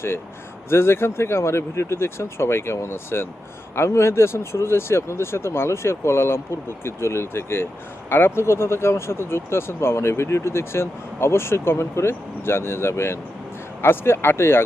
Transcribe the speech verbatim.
যে যেখান থেকে আমার এই ভিডিওটি দেখছেন সবাই কেমন আছেন? আমি মেহেদি হাসান শুরু যাচ্ছি আপনাদের সাথে মালয়েশিয়ার কুয়ালালামপুর বুকিত জলিল থেকে। আর আপনি কোথা থেকে আমার সাথে যুক্ত আছেন বা আমার এই ভিডিওটি দেখছেন অবশ্যই কমেন্ট করে জানিয়ে যাবেন। আজকে আটই